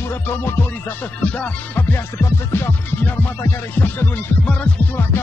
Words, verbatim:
promotorizată. Da, abia așteptam să scap din armata care șapte luni m-a răscutul la cap.